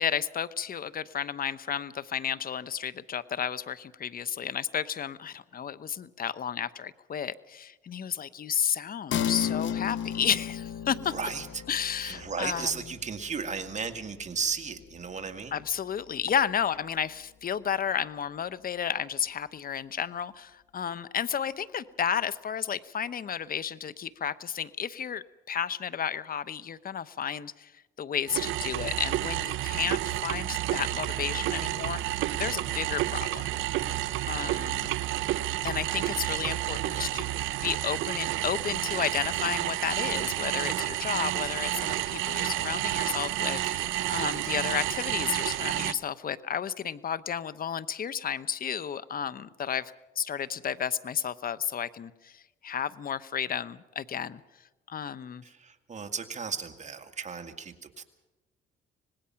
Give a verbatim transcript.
did. I spoke to a good friend of mine from the financial industry, the job that I was working previously, and I spoke to him, I don't know, it wasn't that long after I quit, and he was like, "You sound so happy." Right. Right? It's like Um, you can hear it. I imagine you can see it, you know what I mean? Absolutely. Yeah, no, I mean, I feel better, I'm more motivated, I'm just happier in general. Um, and so I think that that as far as, like, finding motivation to keep practicing, if you're passionate about your hobby, you're gonna find the ways to do it, and when you can't find that motivation anymore, there's a bigger problem. Um And I think it's really important to be open and open to identifying what that is, whether it's your job, whether it's some of the people you're surrounding yourself with, um, the other activities you're surrounding yourself with. I was getting bogged down with volunteer time too, um, that I've started to divest myself of so I can have more freedom again. Um, Well, it's a constant battle trying to keep the